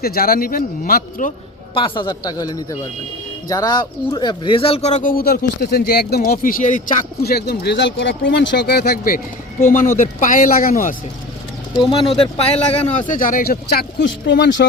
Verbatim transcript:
যারা নেবেন মাত্র পাঁচ হাজার টাকা হলে নিতে পারবেন। যারা রেজাল্ট করা কবুতর খুঁজতেছেন যে একদম অফিসিয়ালি চাক্ষুষ একদম রেজাল্ট করা প্রমাণ সহকারে থাকবে, প্রমাণ ওদের পায়ে লাগানো আছে, প্রমাণ ওদের পায়ে লাগানো আছে যারা এইসব চাক্ষুষ প্রমাণ